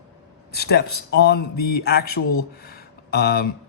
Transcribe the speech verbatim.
steps on the actual um,